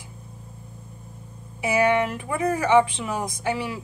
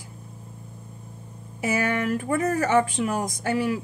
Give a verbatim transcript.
And what are optionals? I mean,